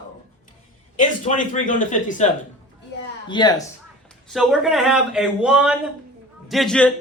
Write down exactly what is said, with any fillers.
Is twenty-three going to fifty-seven? Yeah. Yes. So we're going to have a one-digit